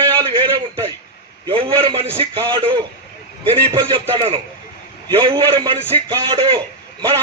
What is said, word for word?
నిర్ణయాలు వేరే ఉంటాయి. ఎవరు మనిషి కాడు, నేను ఈ పని చెప్తాను, ఎవరు మనిషి కాడు.